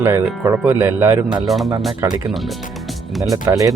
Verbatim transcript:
അല്ല ഇത് കുഴപ്പമില്ല, എല്ലാവരും നല്ലോണം തന്നെ കളിക്കുന്നുണ്ട്. ഇന്നലെ തലേന്ന്